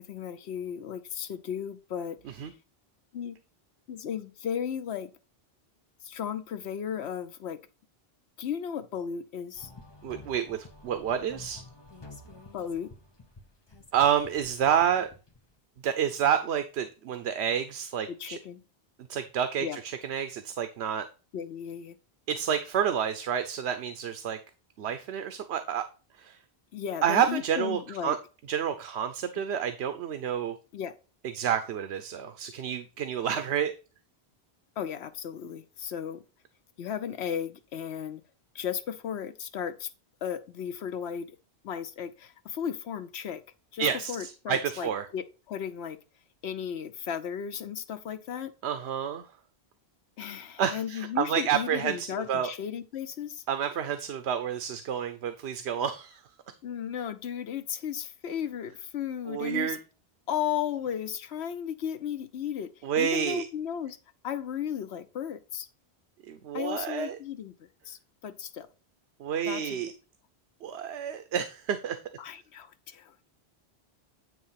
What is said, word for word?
thing that he likes to do, but Mhm. he is a very, like, strong purveyor of, like do you know what balut is? Wait wait, with what what is? Balut. Um, is that the is that, like, the when the eggs, The like, ch chicken. it's like duck eggs or Yeah. chicken eggs, it's, like, not Yeah, yeah, yeah. it's, like, fertilized, right? So that means there's, like, life in it or something? I I Yeah, I that have a he general can, con like general concept of it, I don't really know Yeah. exactly what it is, though. So can you can you elaborate? Oh, yeah, absolutely. So, you have an egg, and just before it starts, uh, the fertilide lized egg a fully formed chick, just before it Yes, right starts, like, before. it putting, like, any feathers and stuff like that Uh-huh. and you I'm, usually like, eat it in apprehensive dark and about shady places. I'm apprehensive about where this is going, but please go on. No, dude, it's his favorite food, and he's Weird. always trying to get me to eat it, even though Wait. he knows I really like birds. Eh, I also like what? eating birds, but still, that's a different Wait, what? I know, dude.